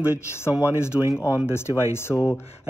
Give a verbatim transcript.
which someone is doing on this device. So